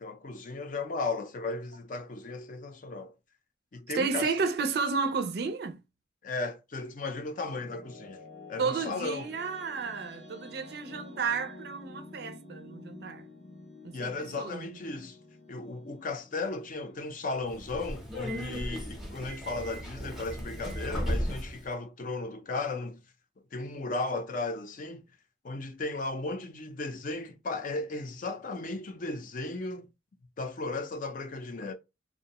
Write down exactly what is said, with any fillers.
Então, a cozinha já é uma aula. Você vai visitar a cozinha, é sensacional. E tem um seiscentas pessoas numa cozinha? É, você imagina o tamanho da cozinha. É todo dia, todo dia tinha jantar para uma festa, um jantar. E era exatamente isso. Eu, o, o castelo tinha, tem um salãozão, onde, e quando a gente fala da Disney parece brincadeira, mas onde ficava o trono do cara, tem um mural atrás assim, onde tem lá um monte de desenho que é exatamente o desenho da Floresta da Branca de Neve.